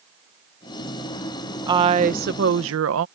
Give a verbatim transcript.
I suppose your own